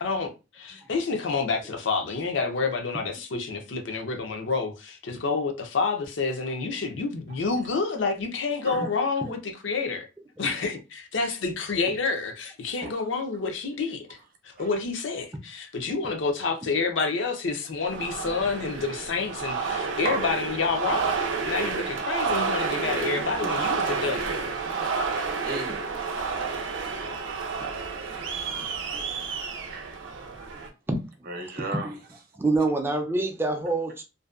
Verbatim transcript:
I don't. They just need to come on back to the Father. You ain't got to worry about doing all that switching and flipping and rigor Monroe. Just go with what the Father says, and then you should you you good. Like you can't go wrong with the Creator. That's the Creator. You can't go wrong with what He did or what He said. But you want to go talk to everybody else, His wannabe son and the saints and everybody, and y'all wrong. Now you're looking crazy. You want to got everybody when you was the devil. And you know, when I read that whole